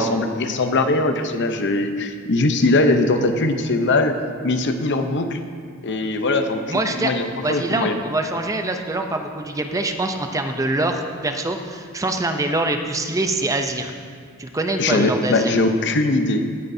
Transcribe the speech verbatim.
ressemble, il ressemble à rien, le personnage. Il, juste, il est là, il a des tentacules, il te fait mal, mais il se heal en boucle. Et voilà. Donc, moi, je tiens. Vas-y, là, on, on va changer. Là, parce que là, on parle beaucoup du gameplay. Je pense qu'en termes de lore perso, je pense l'un des lores les plus stylés, c'est Azir. Tu le connais ou pas, le lore d'Azir? J'ai aucune idée.